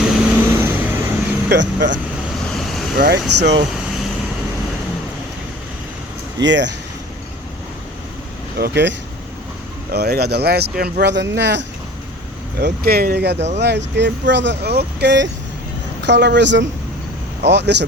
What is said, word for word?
Right? So, yeah. Okay. Oh, they got the light-skinned brother now. Okay, they got the light-skinned brother. Okay. Colorism. Oh, listen,